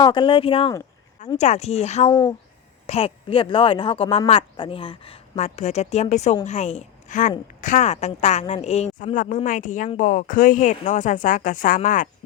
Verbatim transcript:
ต่อกันเลยพี่น้องหลังจากที่เฮาแพ็คเรียบร้อยเนาะเฮาก็มามัดตอนนี้ฮะมัดเพื่อจะเตรียมไปส่งให้หั่นค่าต่างๆนั่นเองสำหรับมือใหม่ที่ยังบ่เคยเฮ็ดเนาะซันซะก็สามารถ